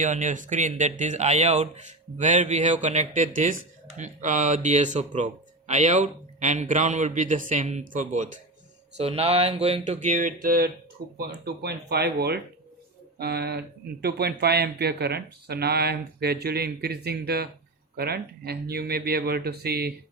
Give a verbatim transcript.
on your screen that this I out where we have connected this uh, D S O probe. I out and ground will be the same for both. So now I am going to give it uh, two point five volt, uh, two point five ampere current. So now I am gradually increasing the current, and you may be able to see